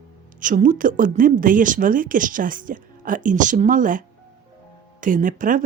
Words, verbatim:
Чому ти одним даєш велике щастя, а іншим мале? Ти не правий.